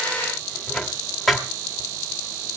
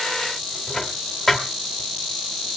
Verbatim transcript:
(no speech)